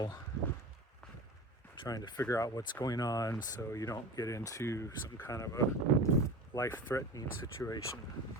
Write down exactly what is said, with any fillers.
trying to figure out what's going on so you don't get into some kind of a life-threatening situation.